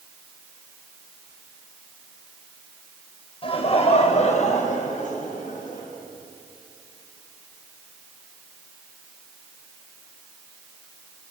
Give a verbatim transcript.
(no speech)